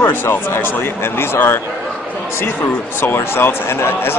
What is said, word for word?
solar cells actually, and these are see-through solar cells, and uh, as